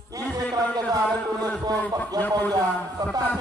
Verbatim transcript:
Ini sekarang kita ada tulis Polda serta